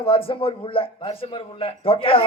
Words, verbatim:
வருஷம் ஒரு புள்ள வருஷம் ஒரு புள்ள